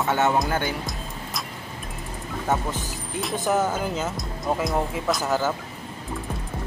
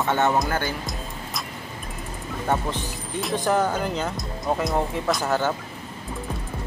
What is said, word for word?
makalawang na rin. Tapos dito sa ano niya, okay okay pa sa harap.